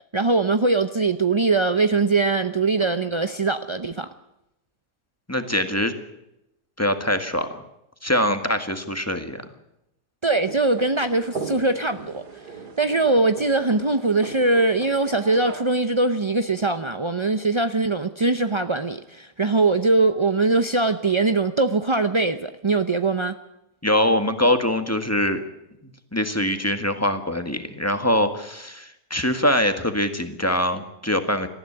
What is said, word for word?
然后我们会有自己独立的卫生间、独立的那个洗澡的地方。那简直不要太爽，像大学宿舍一样。对，就跟大学宿舍差不多。但是我记得很痛苦的是，因为我小学到初中一直都是一个学校嘛，我们学校是那种军事化管理，然后我就我们就需要叠那种豆腐块的被子，你有叠过吗？有，我们高中就是类似于军事化管理，然后吃饭也特别紧张，只有半个